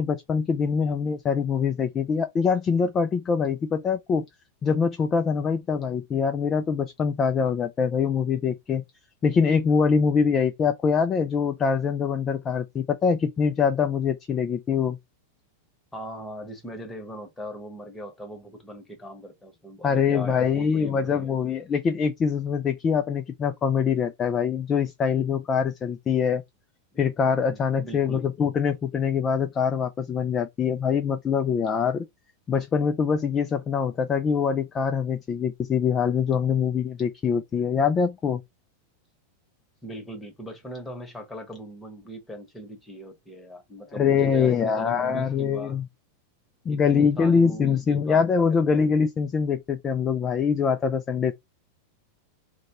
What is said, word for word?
बचपन के दिन में हमने ये सारी मूवीज देखी थी या, यार चिल्लर पार्टी कब आई थी पता है आपको? जब मैं छोटा था ना भाई तब आई थी यार, मेरा तो बचपन ताजा हो जाता है भाई वो मूवी देख के। लेकिन एक वो वाली मूवी भी आई थी, आपको याद है, जो टार्जन द वंडर कार थी, पता है कितनी ज्यादा मुझे अच्छी लगी थी वो। हाँ हाँ, जिसमें अजय देवगन होता है और वो मर गया होता है, वो भूत बन के काम करता है उसमें। अरे क्या यार, बहुत भाई बढ़िया मजब मूवी है। मूवी है, लेकिन एक चीज उसमें देखी आपने, कितना कॉमेडी रहता है भाई, जो स्टाइल में वो कार चलती है, फिर कार अचानक से बिल्कुल। मतलब टूटने फूटने के बाद कार वापस बन जाती है भाई, मतलब यार बचपन में तो बस ये सपना होता था कि वो वाली कार हमें चाहिए किसी भी हाल में, जो हमने मूवी में देखी होती है, याद है आपको? बिल्कुल बिल्कुल, बचपन में तो हमें शाकाला का बूम बूम भी पेंसिल भी चाहिए होती है यार, मतलब अरे मुझे तो ऐसी सारी मूवीज यार, की बात, गली इतनी सारी गली सिम मूवीज की सिम, याद बात है वो जो करें। गली गली सिम सिम देखते थे हम लोग भाई, जो आता था संडे।